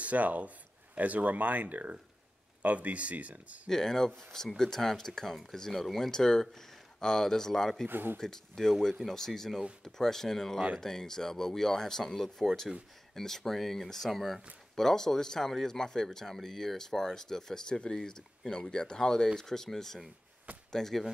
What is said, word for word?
self as a reminder of these seasons. Yeah, and of some good times to come. Because, you know, the winter, uh, there's a lot of people who could deal with, you know, seasonal depression and a lot yeah. of things. Uh, but we all have something to look forward to in the spring and the summer. But also this time of the year is my favorite time of the year as far as the festivities. You know, we got the holidays, Christmas and Thanksgiving.